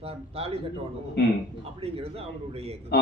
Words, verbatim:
தாலி கட்டணும் அப்படிங்கிறது அவருடைய